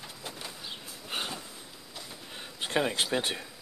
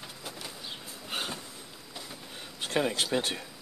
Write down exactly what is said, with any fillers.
It's kind of expensive.